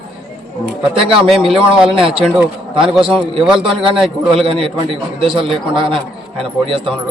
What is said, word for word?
ప్రత్యేకంగా మేము ఇవ్వడం వల్లనే వచ్చిండు. దానికోసం ఎవరితో కానీ గొడవలు కానీ ఎటువంటి ఉద్దేశాలు లేకుండా ఆయన పోటీ చేస్తూ ఉన్నాడు.